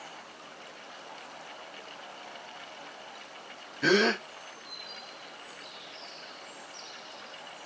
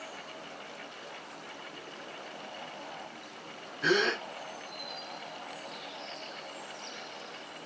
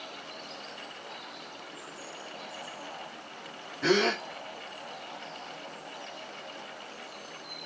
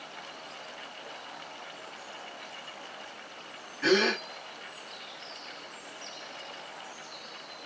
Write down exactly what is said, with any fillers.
(no speech)